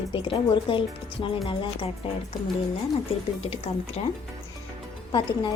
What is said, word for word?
திருப்பிக்கிறேன். ஒரு கையில் பிடிச்சனால என்னால் கரெக்டாக எடுக்க முடியல. நான் திருப்பி விட்டுட்டு காமிக்கிறேன். பார்த்திங்கன்னா